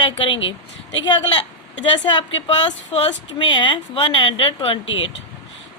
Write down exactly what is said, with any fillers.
Check करेंगे। देखिए अगला, जैसे आपके पास फर्स्ट में है वन हंड्रेड ट्वेंटी एट,